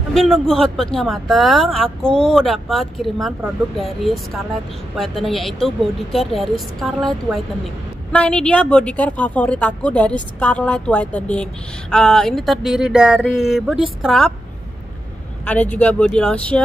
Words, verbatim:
Sambil nunggu hotpotnya matang, aku dapat kiriman produk dari Scarlett Whitening, yaitu body care dari Scarlett Whitening. Nah, ini dia body care favorit aku dari Scarlett Whitening. Uh, ini terdiri dari body scrub, ada juga body lotion,